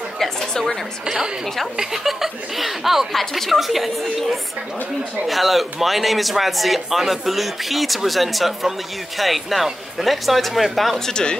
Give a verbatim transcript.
Yes, so we're nervous. Can you tell? Can you tell? Oh, patch between yes. Hello, my name is Radzi. I'm a Blue Peter presenter from the U K. Now, the next item we're about to do